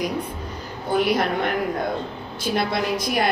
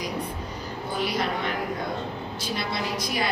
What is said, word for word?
Only Hanuman, uh, chinnappa nunchi